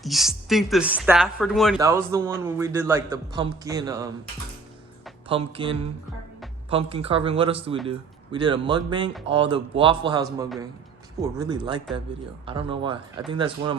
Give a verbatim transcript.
You think the Stafford one? That was the one where we did like the pumpkin, um, pumpkin, carving. pumpkin carving. What else do we do? We did a mukbang. Oh, the Waffle House mukbang. People really like that video. I don't know why. I think that's one of